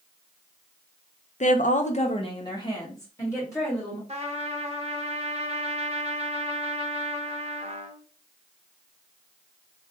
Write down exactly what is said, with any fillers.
They have all the governing in their hands, and get very little.